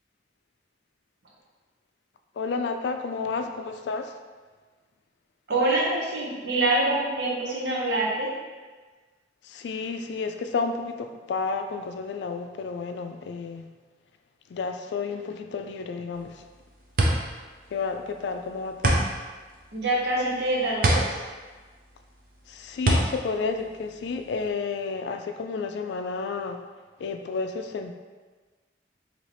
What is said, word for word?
Hola Nata, ¿cómo vas? ¿Cómo estás? Hola, Lucy. Milagro, tiempo sin hablarte. Sí, sí, es que estaba un poquito ocupada con cosas de la U, pero bueno, eh, ya estoy un poquito libre, digamos. ¿Qué va- qué tal? ¿Cómo va todo? Ya casi te gradúas. Sí, se podría decir que sí. Eh, hace como una semana eh, pude sustentar